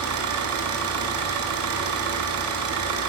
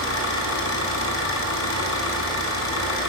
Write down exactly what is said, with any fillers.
(no speech)